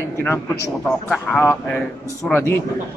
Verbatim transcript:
يمكن انا ما كنتش متوقعها بالصوره دي.